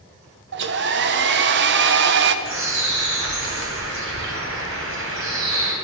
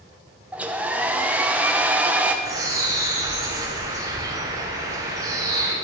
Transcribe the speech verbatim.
(no speech)